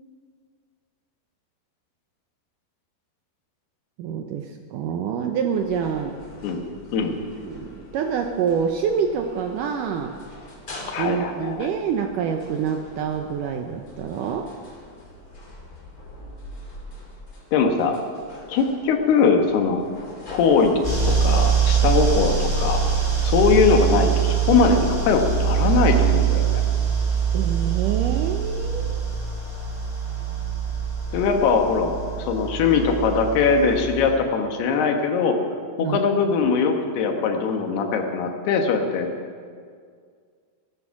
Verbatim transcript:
そうですか。でもじゃあ、うんうん、ただこう趣味とかがみんなで仲良くなったぐらいだったら、でもさ、結局その好意とか下心とかそういうのがないとそこまで仲良くならないと思うんだよね。えー、でもやっぱほらその趣味とかだけで知り合ったかもしれないけど、他の部分も良くてやっぱりどんどん仲良くなって、そうやって